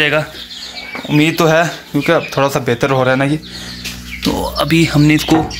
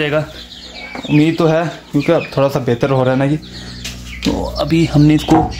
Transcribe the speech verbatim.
जाएगा, उम्मीद तो है, क्योंकि अब थोड़ा सा बेहतर हो रहा है ना ये। तो अभी हमने इसको